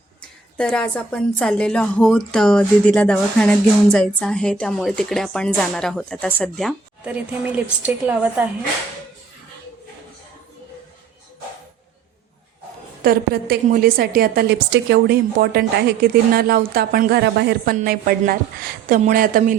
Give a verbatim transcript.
तर आज आपण चाललेलो आहोत दीदीला दवाखान्यात घेऊन जायचं आहे, त्यामुळे तिकडे आपण जाणार आहोत आता सध्या. तर इथे मी लिपस्टिक लावत आहे. तर प्रत्येक मुलीसाठी आता लिपस्टिक एवढी इम्पॉर्टंट आहे की ती न लावता आपण घराबाहेर पण नाही पडणार. त्यामुळे आता मी